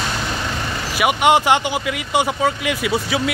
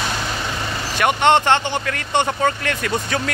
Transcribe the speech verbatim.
Shout out sa atong operito sa forklift si Boss Jummy.